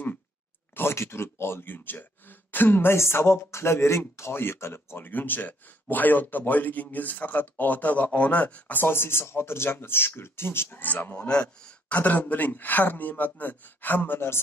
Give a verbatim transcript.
toki turib olguncha. Tinmay savob qilavering to yiqilib qolguncha. Bu hayotda boyligingiz faqat ota va ona, asosiysi xotirjamlik, shukr, tinchlik zamona. Qadrini biling, har ne'matni, hamma narsa